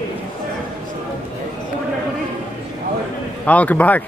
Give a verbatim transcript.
I'll come back.